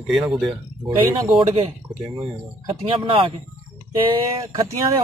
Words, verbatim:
कई ना गुड्डिया कई ना गोड़ के खत्तियां बना के ते खत्तियां